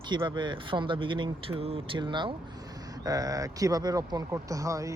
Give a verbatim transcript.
কিভাবে from the beginning to till now কিভাবে রোপণ করতে হয়,